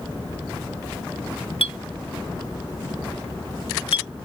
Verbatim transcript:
(no speech)